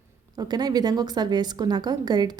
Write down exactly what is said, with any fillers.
ఓకేనా. ఈ విధంగా ఒకసారి వేసుకున్నాక గరిటతో